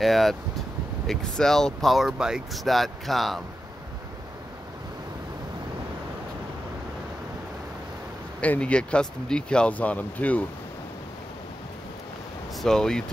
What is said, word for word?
at excel power bikes dot com. And you get custom decals on them too. So you